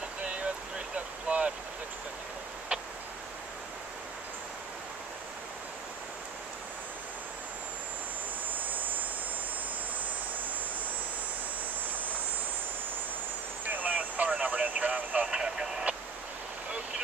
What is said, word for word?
Car number, that's Travis, I'll check it.